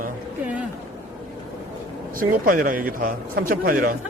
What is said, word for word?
예. 승모판이랑 여기 다 삼천판이랑